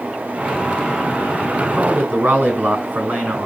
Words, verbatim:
I called it the Raleigh block for Lena